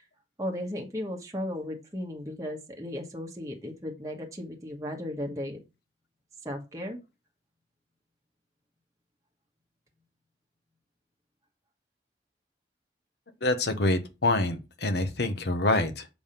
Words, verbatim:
Well, I think people struggle with cleaning because they associate it with negativity rather than the self care. That's a great point, and I think you're right.